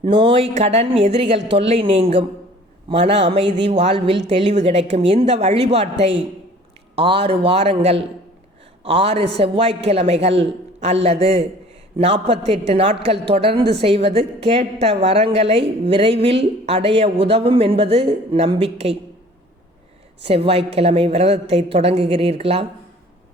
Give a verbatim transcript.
நோய் கடன் எதிரிகள் தொல்லை நீங்கும், மன அமைதி, வாழ்வில் தெளிவு கிடைக்கும். இந்த வழிபாட்டை ஆறு வாரங்கள், ஆறு செவ்வாய்க்கிழமைகள் அல்லது நாற்பத்தெட்டு நாட்கள் தொடர்ந்து செய்வது கேட்ட வரங்களை விரைவில் அடைய உதவும் என்பது நம்பிக்கை. செவ்வாய்க்கிழமை விரதத்தை தொடங்குகிறீர்களா?